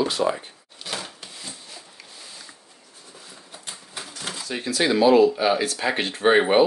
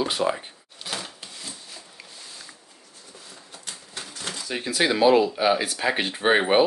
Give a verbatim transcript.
looks like. So you can see the model, uh, it's packaged very well.